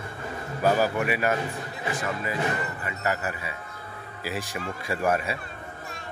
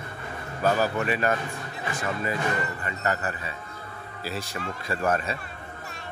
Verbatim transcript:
बाबा भोलेनाथ के सामने जो घंटा घर है, यही से मुख्य द्वार है।